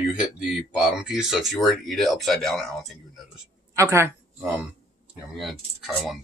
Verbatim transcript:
you hit the bottom piece. So if you were to eat it upside down, I don't think you would notice. Okay. Um, yeah, I'm going to try one.